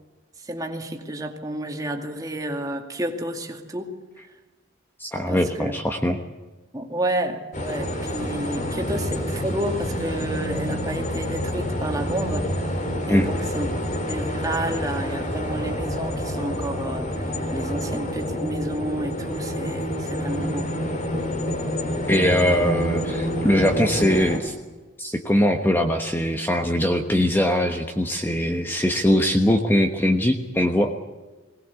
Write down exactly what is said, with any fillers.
C'est magnifique le Japon. Moi, j'ai adoré euh, Kyoto surtout Ah oui, parce que fran- franchement. ouais, ouais. Puis Kyoto c'est très beau parce que elle n'a pas été détruite par la bombe et donc Hmm. c'est c'est rural. Là, il y a vraiment les maisons qui sont encore euh, les anciennes petites maisons et tout. C'est c'est vraiment beau. Et euh, le Japon, c'est c'est comment un peu là-bas? C'est, enfin, je veux dire le paysage et tout, c'est c'est c'est aussi beau qu'on qu'on le dit, qu'on le voit.